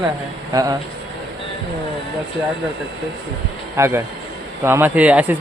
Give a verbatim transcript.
હા બસ આગળ આગળ તો આમાંથી આશીષ